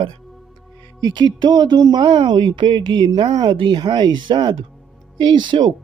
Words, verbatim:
e que todo mal impregnado, enraizado em seu